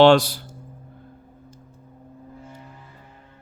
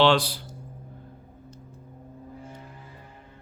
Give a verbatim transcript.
Pause.